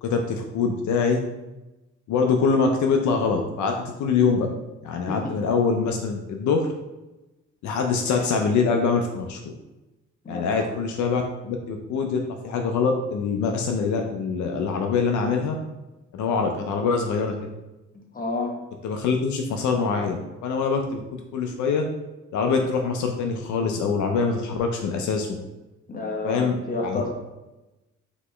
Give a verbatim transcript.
كتبت في الكود بتاعي، وبرضه كل ما اكتبه يطلع غلط. فقعدت طول اليوم بقى، يعني قعدت من اول مثلا الظهر لحد الساعه تسعة بالليل قاعد بعمل في المشروع. يعني قاعد كل شويه بقى بكتب الكود يطلع في حاجه غلط. ال- مثلا لا- ال- العربيه اللي انا عاملها، كان هو عر- كانت عربيه صغيره كده، اه. كنت بخليها تمشي في مسار معين، فانا وانا بكتب الكود كل شويه العربيه تروح مسار تاني خالص، او العربيه ما تتحركش من اساسه. ده فاهم دي يعني؟ خطر.